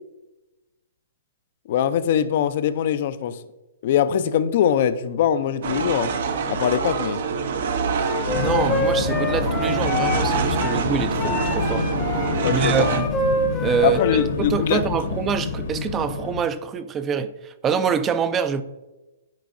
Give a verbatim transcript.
Ouais, en fait, ça dépend, ça dépend des gens, je pense. Mais après, c'est comme tout en vrai. Tu peux pas en manger tous les jours, hein. À part les pâtes, mais. Non, moi, c'est au-delà de tous les jours. Vraiment, c'est juste que le goût, il est trop, trop fort. Ouais, mais, euh, Après, le, euh, le toi, toi, goût de toi, la- t'as un fromage. Est-ce que t'as un fromage cru préféré? Par exemple, moi, le camembert, je